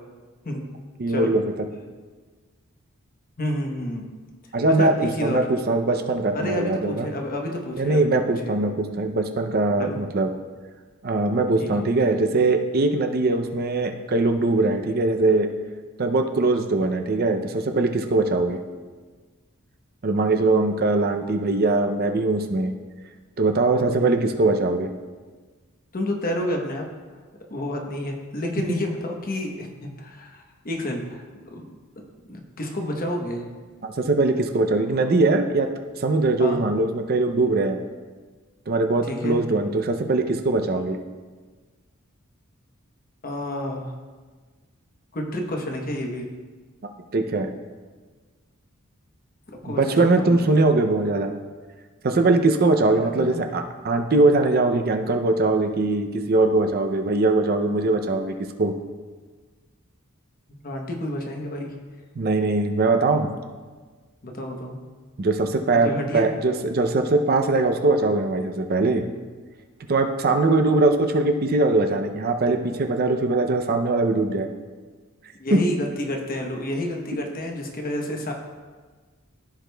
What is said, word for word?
ये वही हो चलो। सकता था। हम्म हम्म हम्म। अच्छा अच्छा, मैं एक पूछता चीज हूँ, मैं और। पूछता हूँ बचपन का अरे तुम्हारी अभी तो यादों का। पूछे, अब अभी तो नहीं पूछे, नहीं, अभी तो मैं पूछता पूछे। हूँ मैं पूछता हूँ बचपन का। चलो। मतलब अ, मैं जी पूछता हूँ, जी। ठीक है। जैसे एक नदी है, उसमें कई लोग डूब रहे हैं, ठीक है। जैसे तो बहुत क्लोज वन है, ठीक है। तो सबसे पहले किसको बचाओगे? और मान के चलो अंकल आंटी भैया मैं भी हूँ उसमें। तो बताओ सबसे पहले किसको बचाओगे? तुम तो तैरोगे अपने आप, वो बात नहीं है, लेकिन ये बताओ कि एक सेकंड, किसको बचाओगे? हाँ, सबसे पहले किसको बचाओगे? कि नदी है या समुद्र है, जो भी हाँ। मान लो, उसमें कई लोग डूब रहे हैं, तुम्हारे बहुत ठीक है। Closed one. तो सबसे पहले किसको बचाओगे? आ, कोई ट्रिक क्वेश्चन है क्या ये भी? हाँ ठीक है। सबको बचपन में बचाना तुम है। सुने होगे बहुत ज्यादा। सबसे पहले किसको बचाओगे? मतलब जैसे आ, आंटी को बचाने जाओगे, कि अंकल को बचाओगे, कि किसी और को बचाओगे, भैया को बचाओगे, मुझे बचाओगे, किसको? आंटी को ही बचाएंगे भाई। नहीं नहीं, मैं बताऊं? बताओ बताओ। जो सबसे पै, जो पै, हड्डियां। जो जो सबसे पास रहेगा उसको बचाओगे ना भाई, सबसे पहले। कि तुम्हारे सामने कोई डूब रहा है, उसको छोड़ के पीछे जाओगे बचाने, की हाँ पहले पीछे बचा लो, फिर पता चला सामने वाला भी डूब जाए। यही गलती करते हैं लोग, यही गलती करते हैं जिसकी वजह से सा...